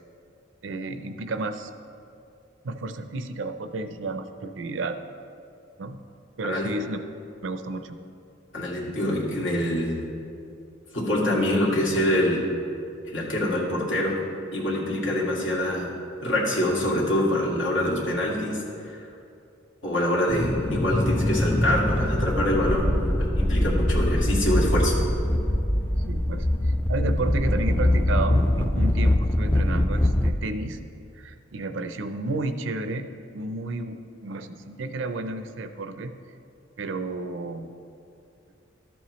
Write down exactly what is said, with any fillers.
eh, implica más, más fuerza física, más potencia, más efectividad, ¿no? Pero la división me gusta mucho. Ándale, digo, en el fútbol también lo que es el, el arquero, no el portero, igual implica demasiada reacción, sobre todo para la hora de los penaltis, o a la hora de, igual tienes que saltar para atrapar el balón, implica mucho ejercicio, esfuerzo. Sí, pues, hay deporte que también he practicado, un tiempo estuve entrenando este, tenis, y me pareció muy chévere, muy, no sé, sentía que era bueno en este deporte, pero